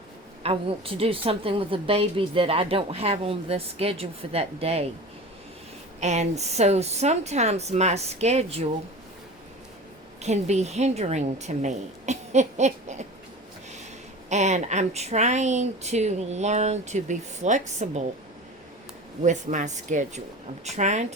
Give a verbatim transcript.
I want to do something with the baby that I don't have on the schedule for that day. And so sometimes my schedule can be hindering to me. And I'm trying to learn to be flexible with my schedule. I'm trying to